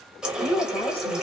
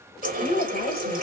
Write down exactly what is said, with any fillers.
New attachment.